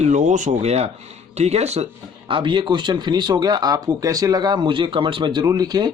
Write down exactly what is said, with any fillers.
Loss हो गया। ठीक है, अब ये क्वेश्चन फिनिश हो गया। आपको कैसे लगा मुझे कमेंट्स में ज़रूर लिखें।